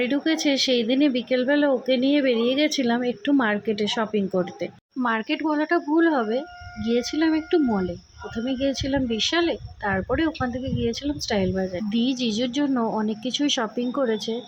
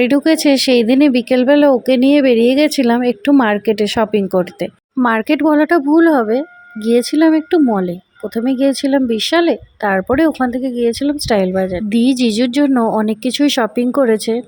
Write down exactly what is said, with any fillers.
ঢুকেছে সেই দিনে বিকেলবেলা ওকে নিয়ে বেরিয়ে গেছিলাম একটু মার্কেটে শপিং করতে। মার্কেট বলাটা ভুল হবে, গিয়েছিলাম একটু মলে। প্রথমে গিয়েছিলাম বিশালে, তারপরে ওখান থেকে গিয়েছিলাম স্টাইল বাজার। দি জিজুর জন্য অনেক কিছুই শপিং করেছে,